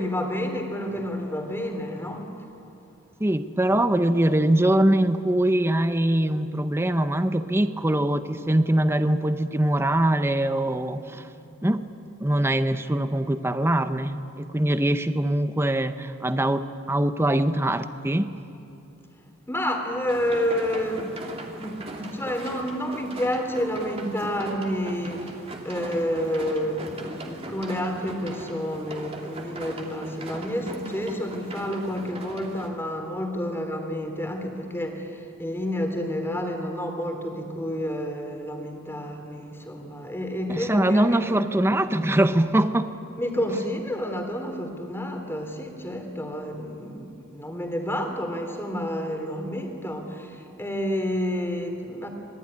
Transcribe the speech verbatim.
Gli va bene quello che non gli va bene, no? Sì, però voglio dire, il giorno in cui hai un problema, ma anche piccolo, o ti senti magari un po' giù di morale, o mm, non hai nessuno con cui parlarne, e quindi riesci comunque ad au- autoaiutarti. Ma eh, cioè non, non mi piace lamentarmi eh, con le altre persone in linea di massima. Mi è successo di farlo qualche volta, ma molto raramente, anche perché in linea generale non ho molto di cui eh, lamentarmi, insomma. E, e Sei una credo donna che fortunata, però. mi considero una donna fortunata, sì, certo, eh, non me ne vanto, ma insomma lo ammetto. E- ma